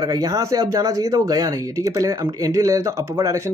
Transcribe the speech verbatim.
यहाँ से अब जाना चाहिए तो वो गया नहीं है, ठीक है। पहले एंट्री ले लेता हूँ, अपवर्ड डायरेक्शन